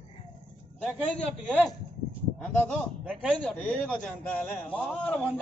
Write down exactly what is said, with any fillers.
ଦେଖେଇ ଦିଅ ଟିକେ ଏନ୍ତା ତ ଦେଖେଇ ଦିଅ ଠିକ ଅଛି ଏନ୍ତା ହେଲେ ମାର